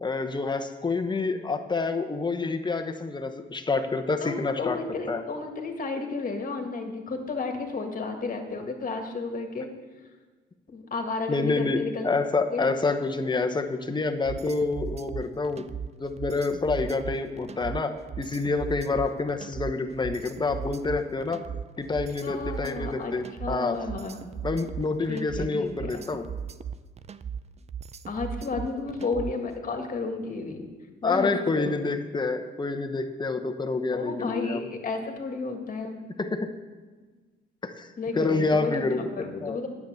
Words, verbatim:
जो है कोई भी आता है वो यहीं पे आके समझना स्टार्ट करता है, सीखना तो स्टार्ट करता है। तुम इतनी साइड क्यों ले रहे हो ऑनलाइन की? खुद तो बैठ के फोन चलाते रहते होगे क्लास शुरू करके, नहीं आवारागर्दी नहीं करते नहीं, निकलते ऐसा होगे। ऐसा कुछ नहीं है, ऐसा कुछ नहीं है। मैं तो वो करता हूँ जब मेरा पढ़ाई का टाइम होता है ना, इसीलिए मैं कई बार आपके मैसेज का भी रिप्लाई नहीं करता। आप बोलते रहते हो ना कि टाइम नहीं देते, टाइम नहीं हाँ देते, हाँ अच्छा। मैं नोटिफिकेशन ही ऑफ कर समझ देता हूँ। आज के बाद में तुम्हें फोन या मैं कॉल करूंगी भी, मैं अरे कोई मैसेज नहीं देखते है, कोई नहीं देखते है, वो तो करोगे या नहीं ओ भाई, करोगे आप। ऐसा थोड़ी होता है। नहीं करोगे करूंगी, आप तुम्हें ही तो ब्लॉक कर दूंगी, करोगे। तुम्हें तो